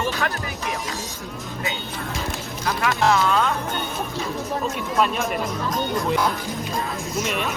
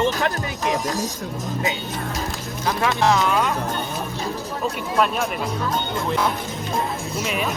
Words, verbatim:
카드 드릴게요. 네. 감사합니다. 혹시 두 판이요? 네, 이거 뭐예요? 구매예요?